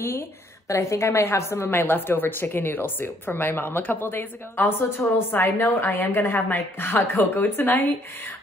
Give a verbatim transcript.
but I think I might have some of my leftover chicken noodle soup from my mom a couple days ago. Also, total side note, I am gonna have my hot cocoa tonight.